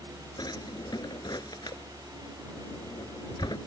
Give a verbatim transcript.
(no speech)